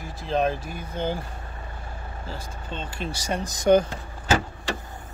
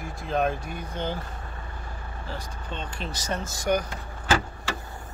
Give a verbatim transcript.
G T I D then. That's the parking sensor.